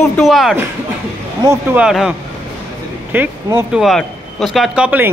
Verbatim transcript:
move toward move toward हाँ ठीक move toward उसका कपलिंग